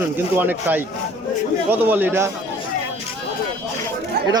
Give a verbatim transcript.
কিন্তু অনেক টাইট। কত বলে এটা? এটা